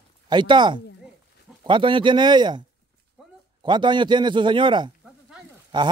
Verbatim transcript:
Ahí está. ¿Cuántos años tiene ella? ¿Cuántos años tiene su señora?